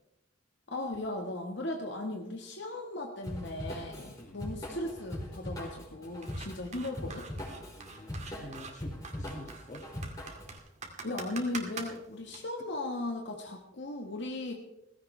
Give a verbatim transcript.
아, 야, 나 안 그래도, 아니, 우리 시엄마 때문에 너무 스트레스 받아가지고 진짜 힘들거든. 혹시 무슨 일 있어? 야, 아니, 왜 우리 시엄마가 자꾸 우리